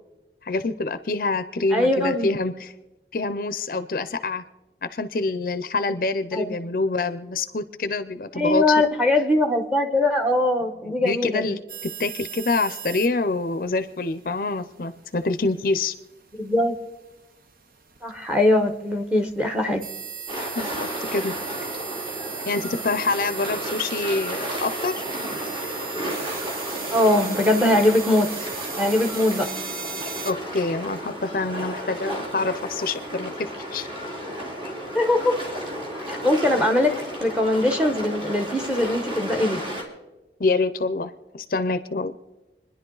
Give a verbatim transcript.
حاجات اللي بتبقى فيها كريمة كده، ايوه. فيها فيها موس او بتبقى ساقعة. عارفة انت الحالة البارد ده اللي بيعملوه بقى بسكوت كده، بيبقى طبقات ايوه شوكولاتة. الحاجات دي بحسها كده، اه دي دي كده جميله. اللي تتاكل كده على السريع وزي الفل، فاهمة؟ ما ما- ما تلكمكيش. بالظبط. صح، ايوه، ما تجيبكيش، دي احلى حاجه. بالظبط كده. يعني انت تقترحي عليا اجرب سوشي اكتر؟ اه بجد هيعجبك موت، هيعجبك موت بقى. اوكي، انا حاسه فعلا ان انا محتاجه اتعرف على السوشي اكتر من كده. ممكن ابقى اعمل لك ريكومنديشنز للبيسز اللي انت تبدأي بيها. يا ريت والله، استناكي والله.